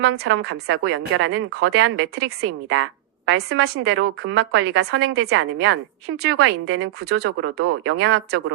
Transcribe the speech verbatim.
망처럼 감싸고 연결하는 거대한 매트릭스입니다. 말씀하신 대로 근막 관리가 선행되지 않으면 힘줄과 인대는 구조적으로도 영양학적으로